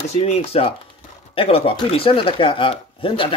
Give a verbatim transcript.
si inizia, eccola qua, quindi se andate a, a, andate